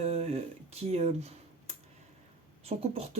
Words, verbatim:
euh, qui... Euh, son comportement